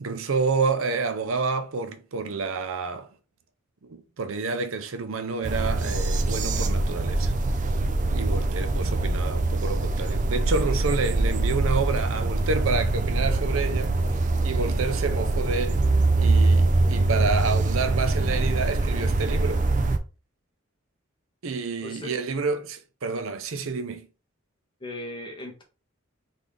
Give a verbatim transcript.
Rousseau eh, abogaba por, por la, por la idea de que el ser humano era eh, bueno por naturaleza. Y Voltaire pues opinaba un poco lo contrario. De hecho, Rousseau le, le envió una obra a Voltaire para que opinara sobre ella, y Voltaire se mofó de él, y, y para ahondar más en la herida escribió este libro. Pues Y, y el es, libro, perdóname, sí, sí, dime. eh, ent-